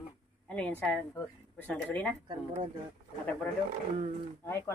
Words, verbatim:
Ano yan sa bus ng gasolina? Carburetor. Carburetor. Mm. Ay,